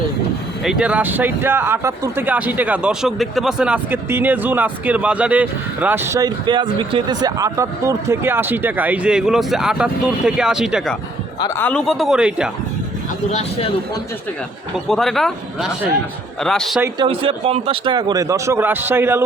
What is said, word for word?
এইটা রাজশাহীটা আটাত্তর থেকে আশি টাকা। দর্শক দেখতে পাচ্ছেন আজকে তিনে জুন আজকের বাজারে রাজশাহীর পেঁয়াজ বিক্রি হইতেছে আটাত্তর থেকে আশি টাকা। এই যে এগুলো হচ্ছে আটাত্তর থেকে আশি টাকা। আর আলু কত করে এইটা? আলু রাজশাহী আলু পঞ্চাশ টাকা। কোথায় এটা? রাজশাহী। রাজশাহীটা হচ্ছে পঞ্চাশ টাকা করে। দর্শক রাজশাহীর আলু